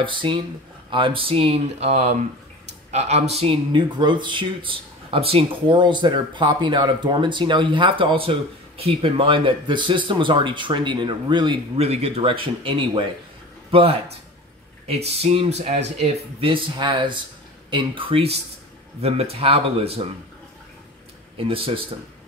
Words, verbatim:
I've seen. I'm seeing um, I'm seeing new growth shoots. I'm seeing corals that are popping out of dormancy. Now you have to also keep in mind that the system was already trending in a really, really good direction anyway. But it seems as if this has increased the metabolism in the system.